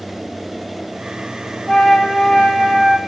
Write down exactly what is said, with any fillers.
(no speech)